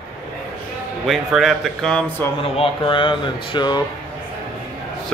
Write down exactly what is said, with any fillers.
Waiting for that to come, so I'm gonna walk around and show